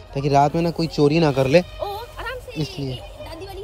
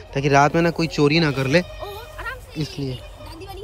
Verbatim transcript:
ताकि रात में ना कोई चोरी ना कर ले, इसलिए।